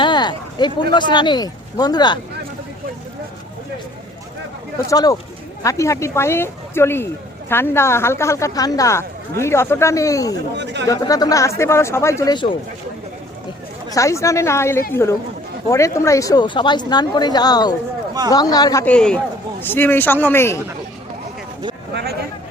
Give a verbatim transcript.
হ্যাঁ এই পূর্ণ স্নানে বন্ধুরা, তো চলো হাঁটি হাঁটি পায়ে চলি। ঠান্ডা, হালকা হালকা ঠান্ডা, ভিড় অতটা নেই, যতটা তোমরা আসতে পারো সবাই চলে এসো। শাহী স্নানে না এলে কি হলো, পরে তোমরা এসো, সবাই স্নান করে যাও গঙ্গার ঘাটে শ্রীময়ী সঙ্গমে।